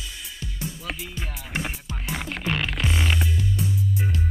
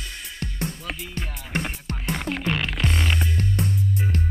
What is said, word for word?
Well, the uh